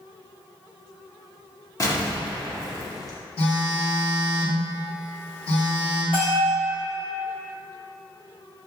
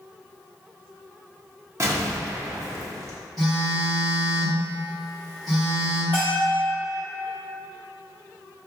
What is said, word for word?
(no speech)